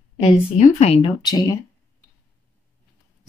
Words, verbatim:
L C M find out చేయాలి.